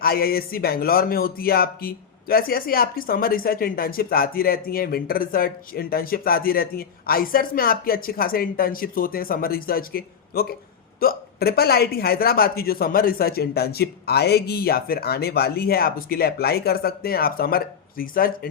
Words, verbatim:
I I S C Bangalore में होती है आपकी। तो ऐसी ऐसी आपकी समर रिसर्च इंटर्नशिप्स आती रहती हैं, विंटर रिसर्च इंटर्नशिप्स आती रहती हैं, आईसर्स में आपके अच्छे खासे इंटर्नशिप्स होते हैं समर रिसर्च के। ओके, तो ट्रिपल आईटी हैदराबाद की जो समर रिसर्च इंटर्नशिप आएगी या फिर आने वाली है, आप उसके लिए अप्लाई कर सकते हैं। आप समर रिसर्च